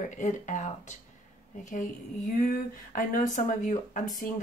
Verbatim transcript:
it out. Okay, you, I know some of you, I'm seeing